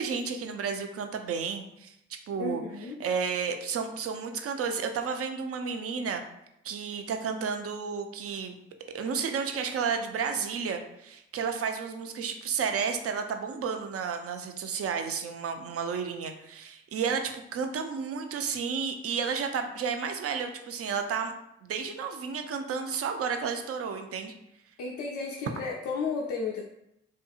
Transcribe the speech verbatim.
gente aqui no Brasil canta bem. Tipo, Uhum. é, são, são muitos cantores. Eu tava vendo uma menina que tá cantando que. Eu não sei de onde que é, acho que ela é de Brasília. Que ela faz umas músicas tipo Seresta, ela tá bombando na- nas redes sociais, assim, uma, uma loirinha. E ela, tipo, canta muito assim, e ela já tá, já é mais velha, tipo assim, ela tá desde novinha cantando, e só agora que ela estourou, entende? E tem gente que, pre- como tem muito.